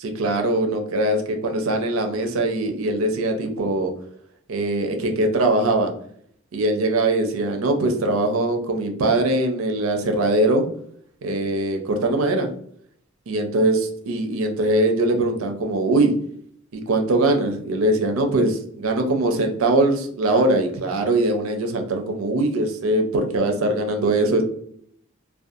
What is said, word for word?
Sí, claro, no creas que cuando estaban en la mesa y, y él decía tipo eh, que qué trabajaba y él llegaba y decía, no, pues trabajo con mi padre en el aserradero eh, cortando madera. Y entonces, y, y entonces yo le preguntaba como, uy, ¿y cuánto ganas? Y él le decía, no, pues gano como centavos la hora. Y claro, y de una de ellos saltaron como, uy, que sé, ¿por qué va a estar ganando eso?